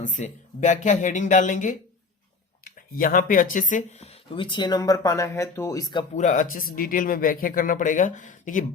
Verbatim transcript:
से व्याख्या हेडिंग डाल लेंगे यहाँ पे अच्छे से, क्योंकि छह नंबर पाना है तो इसका पूरा अच्छे से डिटेल में व्याख्या करना पड़ेगा। देखिए